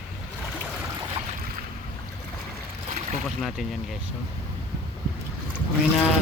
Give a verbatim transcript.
Focus natin yan guys. So, may na